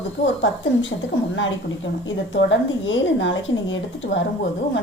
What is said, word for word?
அதுக்கு ஒரு பத்து நிமிஷத்துக்கு முன்னாடி குடிக்கணும். இதை தொடர்ந்து ஏழு நாளைக்கு நீங்கள் எடுத்துகிட்டு வரும்போது உங்கள்